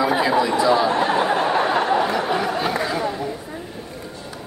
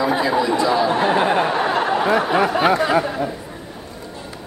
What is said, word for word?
We can't really talk.